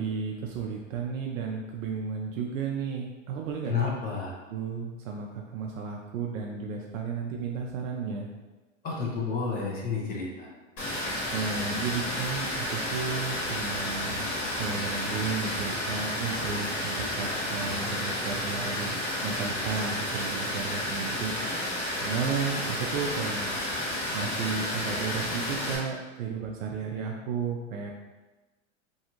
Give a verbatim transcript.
kesulitan nih dan kebingungan juga nih. Aku boleh nggak cerita Kenapa? dulu sama Kakak masalahku dan juga sekalian nanti minta sarannya? Oh tentu boleh, sini cerita. Eee, jadi kan aku tuh pernah ngelakuin beberapa untuk mendapatkan beberapa kesempatan untuk belajar musik. Karena aku tuh, eee, masih agak boros gitu Kak, kehidupan sehari-hari aku, kayak